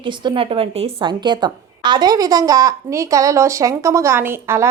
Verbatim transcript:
ఇస్తున్నటువంటి సంకేతం. అదేవిధంగా నీ కలలో శంఖము కానీ అలా